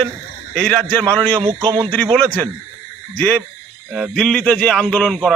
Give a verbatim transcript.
এই রাজ্যের মাননীয় মুখ্যমন্ত্রী বলেছেন যে দিল্লিতে যে আন্দোলন করা